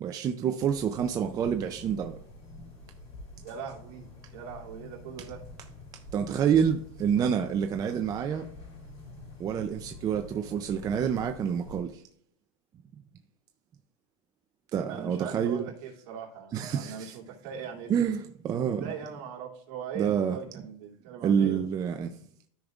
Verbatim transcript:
وعشرين ترو فولس وخمسه مقالب عشرين درجه. يا لهوي يا لهوي ايه ده كله ده؟ انت متخيل ان انا اللي كان عادل معايا ولا الام سي كيو ولا الترو فولس، اللي كان عادل معايا كان المقالي. انت متخيل؟ اقول لك ايه بصراحه انا مش متخيل يعني اه ازاي، انا ما اعرفش هو ايه ده كان بيتكلم عن ايه يعني.